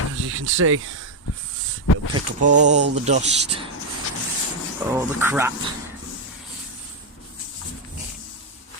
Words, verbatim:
As you can see, it'll pick up all the dust, all the crap.